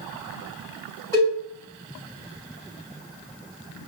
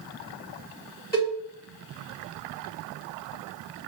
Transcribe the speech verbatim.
(no speech)